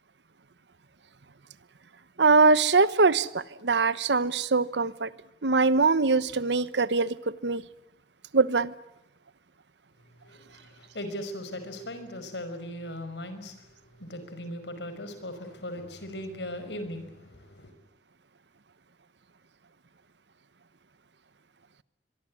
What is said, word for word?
Uh, shepherd's pie. That sounds so comforting. My mom used to make a really good me, good one. It's just so satisfying. The savory uh, minds, the creamy potatoes, perfect for a chilly uh, evening.